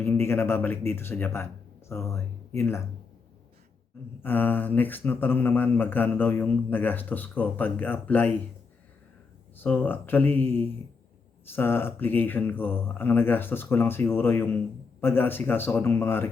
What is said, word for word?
hindi ka na babalik dito sa Japan. So, yun lang. Uh, next na tanong naman, magkano daw yung nagastos ko pag-apply. So, actually, sa application ko, ang nagastos ko lang siguro yung pag-aasikaso ko ng mga